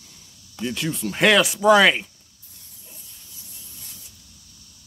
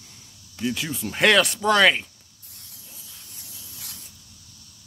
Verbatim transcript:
Get you some hairspray.